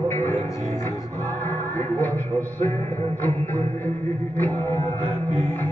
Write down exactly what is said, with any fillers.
Jesus, it wash our sins away.